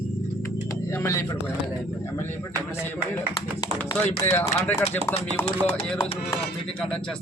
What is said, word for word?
MLA అయిపోయాడు MLA అయిపోయి MLA అయిపోయాడు. సో ఇప్పుడు ఆన్ రికార్డ్ చెప్తాం, మీ ఊర్లో ఏ రోజు మీటింగ్ కండక్ట్ చేస్తాం.